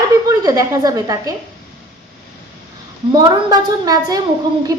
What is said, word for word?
বিপরীতে দেখা যাবে তাকে। মরণবাচন ম্যাচে মুখোমুখি